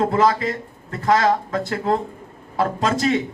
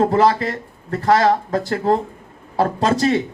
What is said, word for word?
बुला के दिखाया बच्चे को और पर्ची